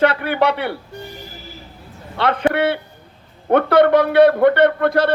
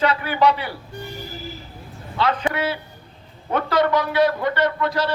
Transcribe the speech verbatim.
চাকরি বাতিল। আর উত্তরবঙ্গে ভোটের প্রচারে